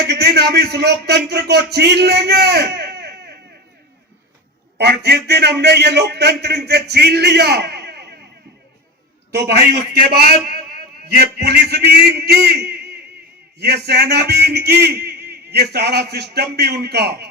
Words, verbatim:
एक दिन हम इस लोकतंत्र को छीन लेंगे, और जिस दिन हमने ये लोकतंत्र इनसे छीन लिया तो भाई उसके बाद ये पुलिस भी इनकी, ये सेना भी इनकी, ये सारा सिस्टम भी उनका।